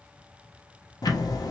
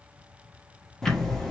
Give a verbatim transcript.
(no speech)